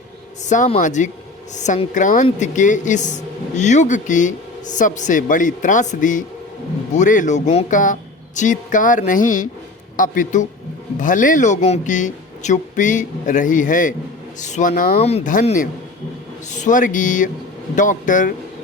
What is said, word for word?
सामाजिक संक्रांति के इस युग की सबसे बड़ी त्रासदी बुरे लोगों का चीत्कार नहीं अपितु भले लोगों की चुप्पी रही है। स्वनाम धन्य स्वर्गीय डॉक्टर